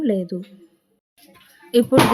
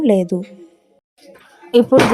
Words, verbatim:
లేదు. ఇప్పుడు